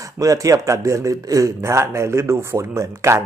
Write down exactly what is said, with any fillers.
เมื่อเทียบกับเดือนอื่นๆนะฮะในฤดูฝนเหมือนกัน